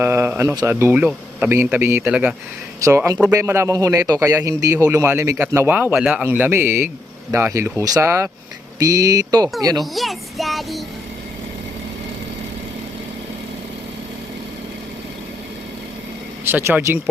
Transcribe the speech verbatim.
uh, ano sa dulo, tabingin-tabingi talaga. So ang problema lamang ho nito kaya hindi ho lumalamig at nawawala ang lamig dahil ho sa pito. Yan oh. Yes, Daddy. Sa charging